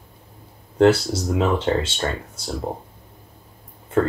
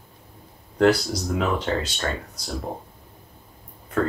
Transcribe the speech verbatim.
This is the military strength symbol. For